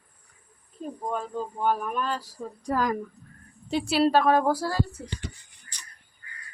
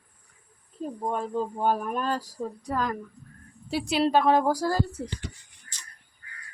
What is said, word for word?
কি বলবো বল, আমার আর সহ্য হয় না। তুই চিন্তা করে বসে রয়েছিস।